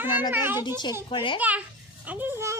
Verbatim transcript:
আপোনালোকে যদি চেক কৰে